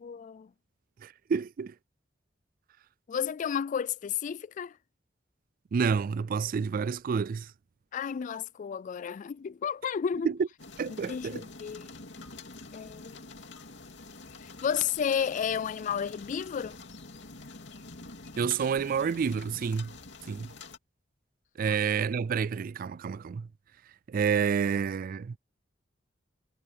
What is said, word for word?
Uau. Você tem uma cor específica? Não, eu posso ser de várias cores. Ai, me lascou agora. Deixa eu ver. É, Você é um animal herbívoro? Eu sou um animal herbívoro, sim, sim. É, não, peraí, peraí, calma, calma, calma. É,